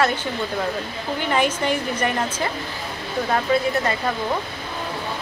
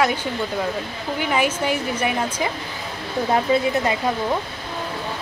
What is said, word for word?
Collection বলতে পারবেন। খুবই নাইস নাইস ডিজাইন আছে। তো তারপরে যেটা দেখাবো